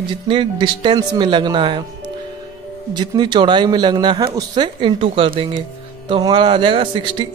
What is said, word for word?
जितनी डिस्टेंस में लगना है, जितनी चौड़ाई में लगना है उससे इंटू कर देंगे तो हमारा आ जाएगा सिक्सटी